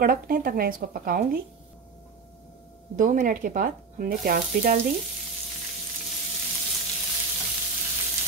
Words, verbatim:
कड़कने तक मैं इसको पकाऊंगी। दो मिनट के बाद हमने प्याज भी डाल दी।